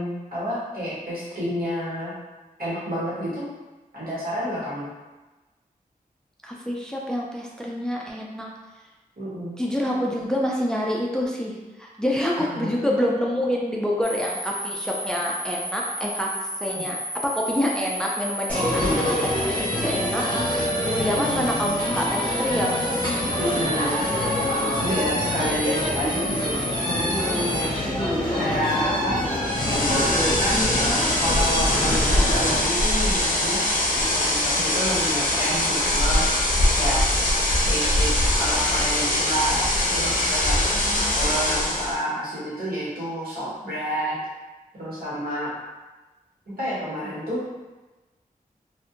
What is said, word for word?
Apa, kayak pastry-nya enak banget gitu, ada saran nggak kamu? Coffee shop yang pastry-nya enak. Mhm. Jujur aku juga masih nyari itu sih. Jadi aku juga belum nemuin di Bogor yang coffee shop-nya enak, eh kafenya, apa kopinya enak, minumannya enak, pastry-nya juga enak. Oh ya kan karena kamu suka pastry ya. Iya, iya sekali sekali. Kayak apa? Kan kalau lagi makan gitu, itu lebih ngetren gitu kayak cake ala Valencia, terus kayak kalau yang sekarang asli itu yaitu shortbread, terus sama apa ya kemarin tuh